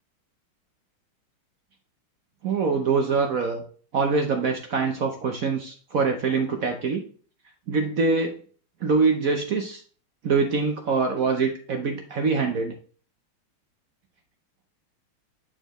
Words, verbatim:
Oh, those are uh, always the best kinds of questions for a film to tackle. Did they do it justice, do you think, or was it a bit heavy handed?